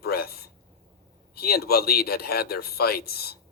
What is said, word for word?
breath. He and Walid had had their fights,